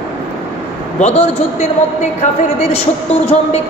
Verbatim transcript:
বদর যুদ্ধের মধ্যে কাফেরদের সত্তর জন ব্যক্তি